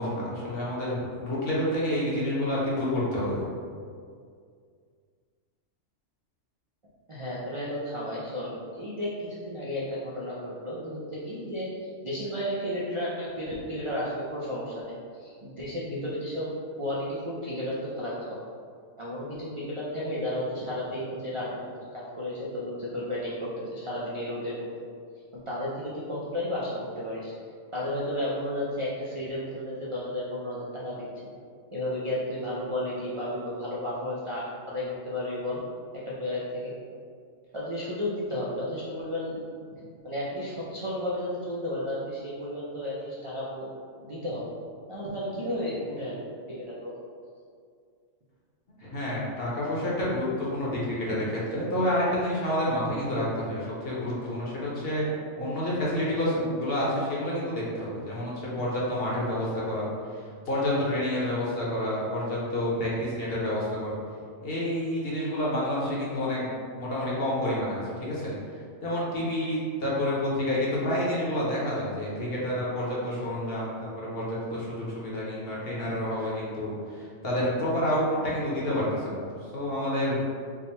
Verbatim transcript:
না। আসলে আমাদের রুট লেভেল থেকে এই জিনিসগুলো আরকি দূর করতে হবে। হ্যাঁ, তোরা এখন থামাই শোন। এই দেখ, কিছুদিন আগে একটা ঘটনা ঘটলো, যে হচ্ছে কি যে দেশের বাইরে ক্রিকেটার ক্রিকেটার আসলে কোনো সমস্যা নেই। দেশের ভিতরে যেসব কোয়ালিটি ফুল ক্রিকেটার তো ধরা খাওয়া, এমন কিছু ক্রিকেটার থাকে যারা হচ্ছে সারাদিন হচ্ছে রাত হচ্ছে কাজ করে এসে তোর হচ্ছে তোর ব্যাটিং করতেছে সারাদিন এই রোদের মধ্যে। তাদের থেকে তুই কতটাই বা আশা করতে পারিস? তাদের হয়তো বা এমনও যাচ্ছে একটা সিজন খেলতেছে দশ হাজার পনেরো হাজার টাকা দিচ্ছে। এভাবে কি আর তুই ভালো কোয়ালিটি বা ভালো পারফরমেন্সটা আদায় করতে পারবি বল একটা প্লেয়ারের থেকে? তাদেরকে সুযোগ দিতে হবে যথেষ্ট পরিমাণ, মানে অ্যাটলিস্ট সচ্ছল ভাবে যাতে চলতে পারে তাদেরকে সেই পরিমাণ তো অ্যাটলিস্ট টাকা প- দিতে হবে। তাহলে তারা কিভাবে উঠে আসবে ক্রিকেটার বল? হ্যাঁ, টাকা পয়সা একটা গুরুত্বপূর্ণ দিক ক্রিকেটারের ক্ষেত্রে। তবে আরেকটা জিনিস আমাদের মাথায় কিন্তু রাখতে হবে, যেটা সবথেকে গুরুত্বপূর্ণ, সেটা হচ্ছে অন্য যে ফ্যাসিলিটি গুলো আছে সেগুলো কিন্তু দেখতে হবে। যেমন হচ্ছে পর্যাপ্ত মাঠের ব্যবস্থা করা, পর্যাপ্ত ট্রেনিং এর ব্যবস্থা করা, পর্যাপ্ত প্র্যাকটিস নেটের ব্যবস্থা করা। এই জিনিসগুলো বাংলাদেশে কিন্তু অনেক মোটামুটি কম পরিমাণে আছে, ঠিক আছে? যেমন টিভি, তারপরে পত্রিকায় কিন্তু প্রায় এই জিনিসগুলো দেখা যায় যে ক্রিকেটাররা পর্যাপ্ত সরঞ্জাম, তারপরে পর্যাপ্ত সুযোগ সুবিধা কিংবা ট্রেনারের অভাবে কিন্তু তাদের প্রপার আউটপুটটা কিন্তু দিতে পারতেছে না। সো আমাদের